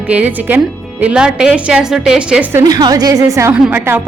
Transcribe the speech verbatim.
KG chicken ఇలా taste చేస్తూ taste చేస్తూనే అవి చేసేసాం అనమాట.